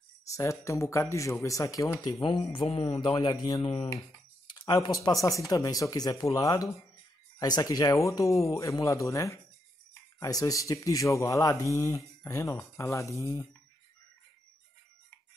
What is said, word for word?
certo? Tem um bocado de jogo. Esse aqui é o antigo. Vamos, vamos dar uma olhadinha no... Ah, eu posso passar assim também, se eu quiser pro lado. Aí esse aqui já é outro emulador, né? Aí são esse tipo de jogo, ó. Aladdin, tá vendo, ó? Aladdin.